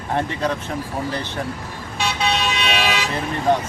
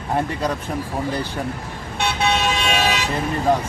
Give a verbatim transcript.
anti corruption foundation పేరు మీద